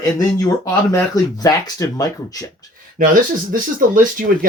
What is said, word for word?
and then you were automatically vaxxed and microchipped. Now, this is this is the list you would get.